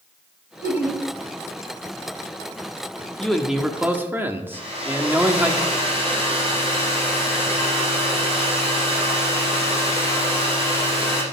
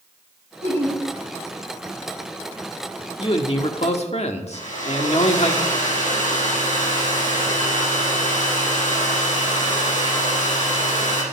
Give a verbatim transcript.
You and he were close friends, and knowing how you...